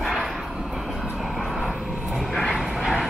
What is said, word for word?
(no speech)